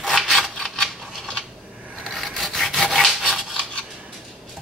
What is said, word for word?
(no speech)